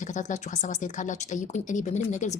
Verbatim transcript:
ተከታትላችሁ ሐሳብ አስተያየት ካላችሁ ጠይቁኝ እኔ በምንም ነገር